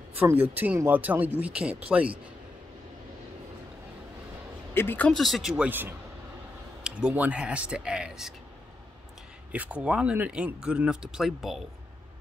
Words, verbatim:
from your team while telling you he can't play. It becomes a situation, but one has to ask, if Kawhi Leonard ain't good enough to play ball,